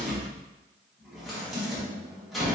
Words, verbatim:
(no speech)